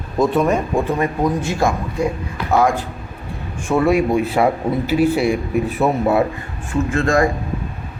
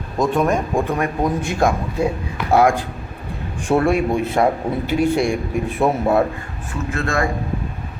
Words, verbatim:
প্রথমে প্রথমে পঞ্জিকা মতে আজ ষোলোই বৈশাখ উনত্রিশে এপ্রিল সোমবার, সূর্যোদয়